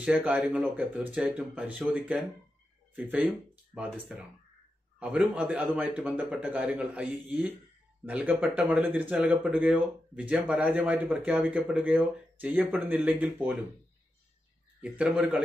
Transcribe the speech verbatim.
വിഷയ കാര്യങ്ങളൊക്കെ തീർച്ചയായിട്ടും പരിശോധിക്കാൻ ഫിഫയും ബാധ്യസ്ഥരാണ്. അവരും അത് അതുമായിട്ട് ബന്ധപ്പെട്ട കാര്യങ്ങൾ ഈ ഈ നൽകപ്പെട്ട മെഡൽ തിരിച്ചു നൽകപ്പെടുകയോ വിജയം പരാജയമായിട്ട് പ്രഖ്യാപിക്കപ്പെടുകയോ ചെയ്യപ്പെടുന്നില്ലെങ്കിൽ പോലും ഇത്തരമൊരു കളി